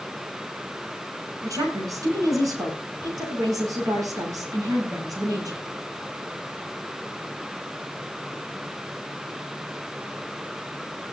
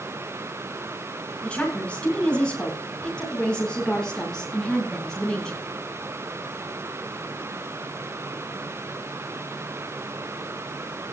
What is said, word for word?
The tracker, stooping as he spoke, picked up a brace of cigar stumps and handed them to the major.